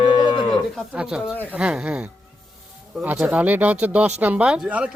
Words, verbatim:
আচ্ছা হ্যাঁ হ্যাঁ আচ্ছা, তাহলে এটা হচ্ছে দশ নাম্বার।